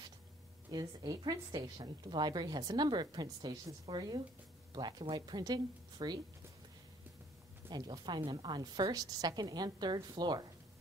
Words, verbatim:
is a print station. The library has a number of print stations for you. Black and white printing, free. And you'll find them on first, second, and third floor.